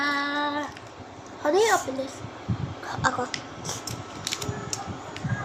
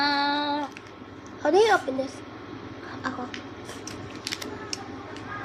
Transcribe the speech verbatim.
Uh, how do you open this? Ako.